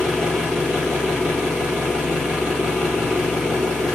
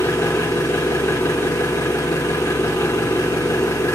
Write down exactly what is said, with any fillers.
(no speech)